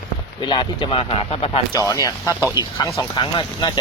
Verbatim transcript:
เวลาที่จะมาหาท่านประธานจ๋อเนี่ยถ้าตกอีกครั้งสองครั้งน่าจะ